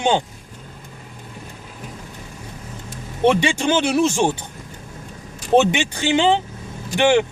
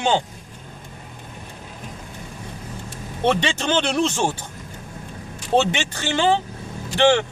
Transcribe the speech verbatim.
au détriment de nous autres, au détriment de